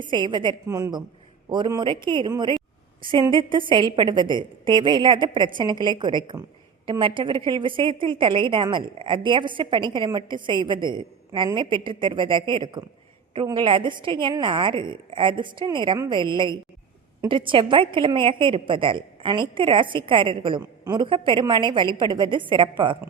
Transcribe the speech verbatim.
செய்வதற்கு முன்பும் ஒரு முறைக்கு இருமுறை சிந்தித்து செயல்படுவது தேவையில்லாத பிரச்சனைகளை குறைக்கும். மற்றவர்கள் விஷயத்தில் தலையிடாமல் அத்தியாவசிய பணிகளை மட்டும் செய்வது நன்மை பெற்றுத்தருவதாக இருக்கும். உங்கள் அதிர்ஷ்ட எண் ஆறு, அதிர்ஷ்ட நிறம் வெள்ளை. இன்று செவ்வாய்க்கிழமையாக இருப்பதால் அனைத்து ராசிக்காரர்களும் முருகப்பெருமானை வழிபடுவது சிறப்பாகும்.